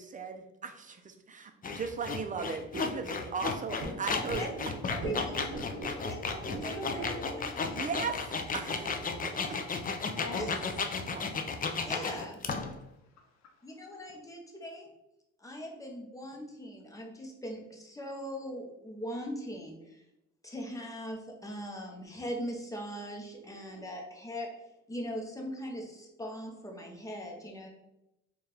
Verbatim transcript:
said, I just, just let me love it. Because also, I heard it. Yes. You know what I did today? I have been wanting, I've just been so wanting to have um, head massage and a hair, you know, some kind of spa for my head, you know.